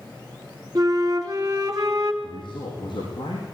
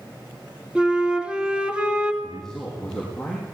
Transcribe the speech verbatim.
The result was a bright